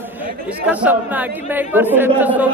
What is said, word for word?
इसका सपना है कि मैं एक बार